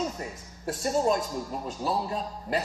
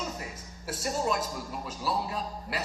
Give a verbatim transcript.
The truth is, the civil rights movement was longer, messier,